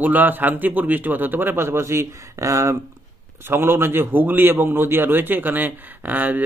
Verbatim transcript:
বাংলা শান্তিপুর বৃষ্টিপাত হতে পারে। পাশাপাশি সংলগ্ন যে হুগলি এবং নদিয়া রয়েছে এখানে